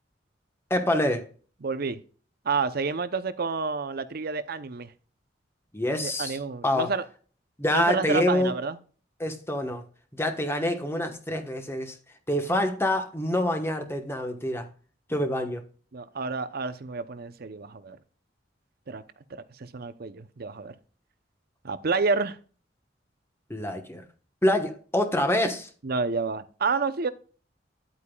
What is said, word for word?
Épale. Volví. Ah, seguimos entonces con la trivia de anime. De Yes. anime. No, Ah, cer- no ya te cerraste la página, llevo ¿verdad? esto, no. Ya te gané como unas tres veces. Te falta no bañarte. No, mentira. Yo me baño. No, ahora, ahora sí me voy a poner en serio, vas a ver. Track, track, se suena el cuello, ya vas a ver. A player. Player. Player. ¡Otra vez! No, ya va. Ah, no, sí.